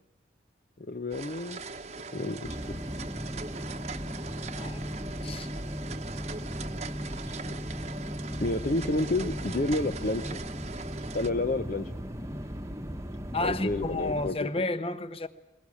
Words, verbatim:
What are we on now? Mira, técnicamente hielo a la plancha. Está al helado a la plancha. Ah, sí, como cervé, ¿no? Creo que sea.